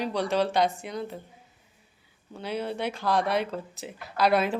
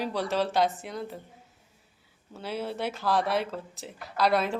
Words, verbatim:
আমি বলতে বলতে আসছি না তো, মনে হয় ওই খাওয়া দাওয়াই করছে। আর রনি তো